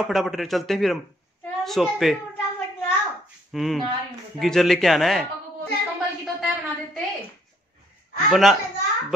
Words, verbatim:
फटाफट चलते हैं फिर हम शॉप पे। हम्म गीजर लेके आना है। कंबल की तो तय बना देते बना